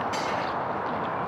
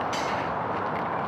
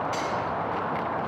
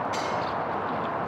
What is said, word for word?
(no speech)